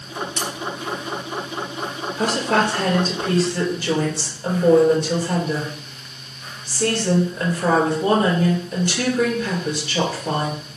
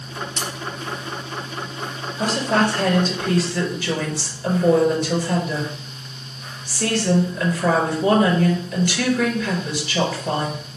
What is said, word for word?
Cut a fat hen into pieces at the joints and boil until tender. Season and fry with one onion and two green peppers chopped fine.